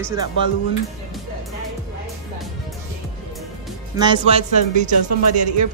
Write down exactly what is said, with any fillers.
See that balloon? Nice white sand beach and somebody at the airport.